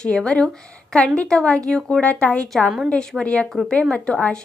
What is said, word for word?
ಶ್ರೀಯವರು ಖಂಡಿತವಾಗಿಯೂ ಕೂಡ ತಾಯಿ ಚಾಮುಂಡೇಶ್ವರಿಯ ಕೃಪೆ ಮತ್ತು ಆಶೀರ್ವಾದ